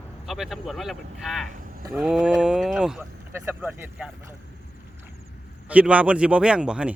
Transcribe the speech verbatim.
เขาไปสำรวจว่าเราเป็นท่าโอ้ไปสำรวจเหตุการณ์มาเลยคิดว่าเพิ่นสิบ่แพงบ่ฮะนี่